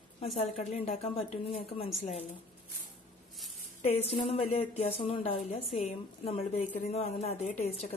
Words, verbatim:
മസാലക്കടല ഉണ്ടാക്കാൻ പറ്റുമെന്ന് ഞങ്ങൾക്ക് മനസ്സിലായല്ലോ. ടേസ്റ്റിനൊന്നും വലിയ വ്യത്യാസമൊന്നും ഉണ്ടാവില്ല. സെയിം നമ്മൾ ബേക്കറിയിൽ നിന്ന് വാങ്ങുന്ന അതേ ടേസ്റ്റ് ഒക്കെ